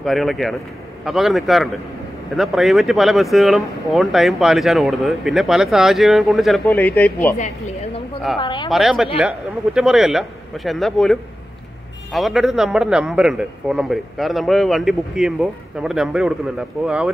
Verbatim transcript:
കാര്യങ്ങളൊക്കെയാണ്. അപ്പോൾ അങ്ങനെ നിൽക്കാറുണ്ട്. എന്നാൽ പ്രൈവറ്റ് പല ബസ്സുകളും ഓൺ ടൈം പാലിച്ചാണ് ഓടുന്നത്. പിന്നെ പല സാഹചര്യങ്ങൾ കൊണ്ട് ചിലപ്പോൾ ലേറ്റ് ആയി പോവാം, പറയാൻ പറ്റില്ല, നമ്മൾ കുറ്റം പറയല്ല. പക്ഷെ എന്നാൽ പോലും അവരുടെ അടുത്ത് നമ്മുടെ നമ്പർ ഉണ്ട്, ഫോൺ നമ്പർ. കാരണം നമ്മൾ വണ്ടി ബുക്ക് ചെയ്യുമ്പോൾ നമ്മുടെ നമ്പർ കൊടുക്കുന്നുണ്ട്. അപ്പോൾ ആ ഒരു